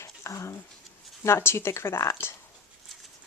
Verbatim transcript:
Um, not too thick for that.